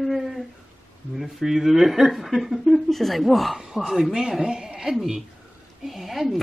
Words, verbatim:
I'm gonna free the bear. She's like, whoa, whoa. She's like, man, it had me. It had me.